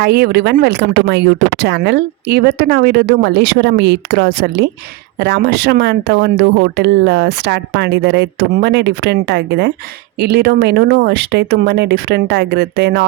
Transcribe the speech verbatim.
Hi everyone, welcome to my YouTube channel. ಇವತ್ತು ನಾವಿರೋದು Malleshwaram eighth ಕ್ರಾಸಲ್ಲಿ Ramashrama ಅಂತ ಒಂದು ಹೋಟೆಲ್ ಸ್ಟಾರ್ಟ್ ಮಾಡಿದ್ದಾರೆ. ತುಂಬಾ ಡಿಫ್ರೆಂಟ್ ಆಗಿದೆ. ಇಲ್ಲಿರೋ ಮೆನುನೂ ಅಷ್ಟೇ ತುಂಬಾ ಡಿಫ್ರೆಂಟ್ ಆಗಿರುತ್ತೆ. ನಾ